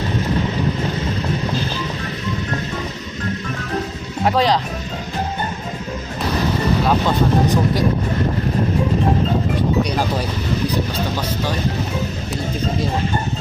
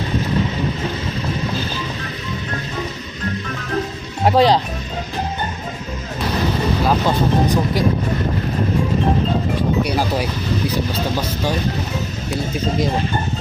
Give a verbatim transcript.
Ako ya. Lapas na itong sukit. Okay na to eh. Di sa basta-basta eh. Piliti sa gewa.